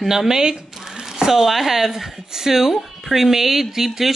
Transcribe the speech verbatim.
nutmeg. So I have two pre-made deep dish